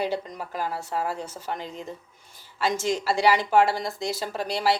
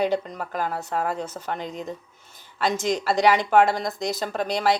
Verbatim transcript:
പെൺമക്കളാണ് Sara ജോസഫാണ് എഴുതിയത്. അഞ്ച് അതിരാണിപ്പാടം എന്ന ദേശം പ്രമേയമായി